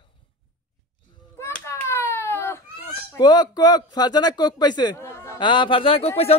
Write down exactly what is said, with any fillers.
Coke Coke Farzana Coke পাইছে হ্যাঁ Farzana Coke পাইছে